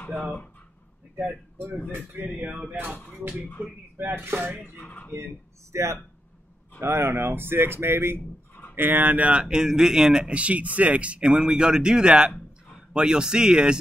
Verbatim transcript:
So I think that concludes this video. Now we will be putting these back in our engine in step, I don't know, six maybe, and uh, in, in sheet six. And when we go to do that, what you'll see is